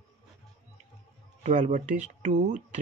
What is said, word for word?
twelve Batti to three